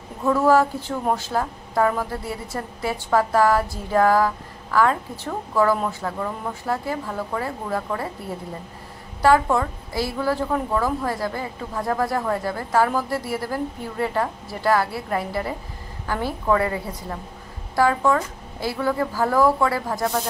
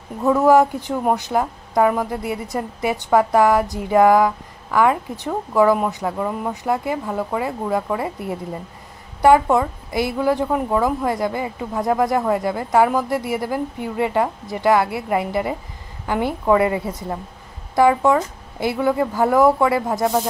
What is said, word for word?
ঘরোয়া কিছু মশলা, তার মধ্যে দিয়ে দিচ্ছেন তেজপাতা, জিরা আর কিছু গরম মশলা। গরম মশলাকে ভালো করে গুঁড়া করে দিয়ে দিলেন। তারপর এইগুলো যখন গরম হয়ে যাবে, একটু ভাজা ভাজা হয়ে যাবে, তার মধ্যে দিয়ে দেবেন পিউরেটা, যেটা আগে গ্রাইন্ডারে আমি করে রেখেছিলাম। তারপর এইগুলোকে ভালো করে ভাজা ভাজা